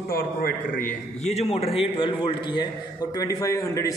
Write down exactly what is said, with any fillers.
Torque provide कर रही है। ये जो मोटर है ये ट्वेल्व वोल्ट की है और ट्वेंटी फाइव हंड्रेड